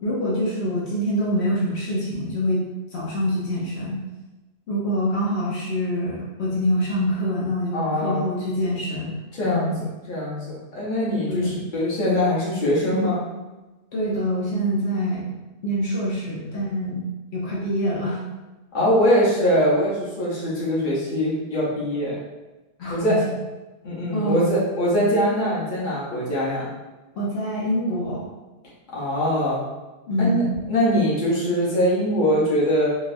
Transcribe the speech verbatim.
如果就是我今天都没有什么事情，我就会早上去健身。如果刚好是我今天有上课，那我就课啊，后去健身。这样子，这样子。哎，那你就对，是现在还是学生吗？对的，我现在在念硕士，但也快毕业了。啊，我也是，我也是硕士，这个学期要毕业。我在，嗯嗯，我嗯，在我在加拿大，你在哪个国家呀？我在英国。哦，哎，那嗯。那你就是在英国觉得？